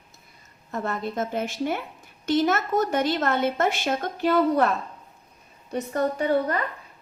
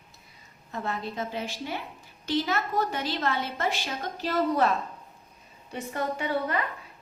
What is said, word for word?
अब आगे का प्रश्न है, टीना को दरी वाले पर शक क्यों हुआ? तो इसका उत्तर होगा